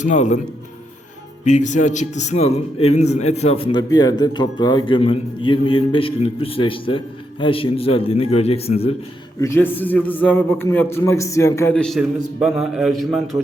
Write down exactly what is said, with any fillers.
alın, bilgisayar çıktısını alın, evinizin etrafında bir yerde toprağa gömün. yirmi yirmi beş günlük bir süreçte her şeyin düzeldiğini göreceksinizdir. Ücretsiz yıldızlama bakımı yaptırmak isteyen kardeşlerimiz bana Ercüment Hoca